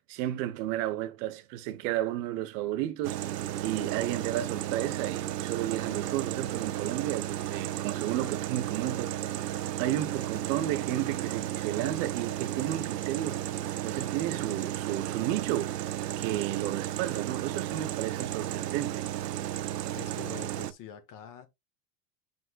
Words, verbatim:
Siempre en primera vuelta, siempre se queda uno de los favoritos y alguien te da sorpresa y solo llegan los juegos, ¿cierto? En Colombia, este, como según lo que tú me comentas, hay un pocotón de gente que se, que se lanza y que tiene un criterio, o sea, tiene su, su, su nicho que lo respalda, ¿no? Eso sí me parece sorprendente. Sí, acá